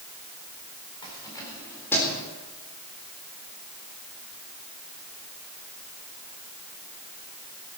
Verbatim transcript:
(no speech)